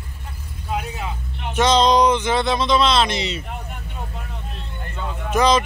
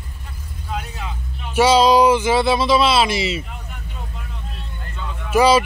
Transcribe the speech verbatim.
Ciao, ci vediamo domani. Ciao, ciao.